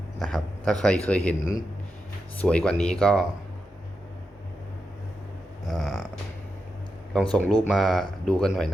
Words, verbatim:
นะครับถ้าใครเคยเห็นสวยกว่านี้ก็ลองส่งรูปมาดูกันหน่อยนะ